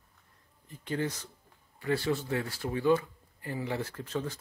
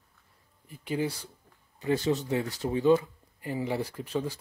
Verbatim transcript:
y quieres precios de distribuidor, en la descripción de este